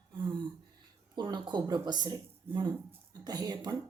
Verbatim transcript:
पूर्ण खोबरं पसरेल म्हणून. आता हे आपण